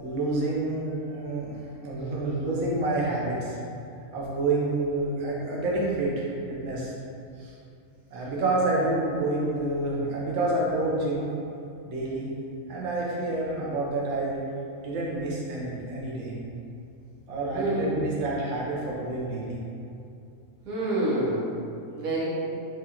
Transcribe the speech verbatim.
losing losing my habits of going uh, getting fit fitness, uh, because I do going uh, and because I go gym daily, and I fear about that I didn't miss any, any day, or I didn't miss that habit for going daily. Hmm. Very